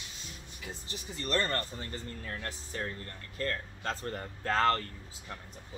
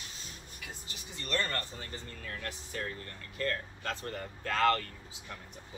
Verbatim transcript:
Because just because you learn about something doesn't mean you're necessarily going to care. That's where the values come into play.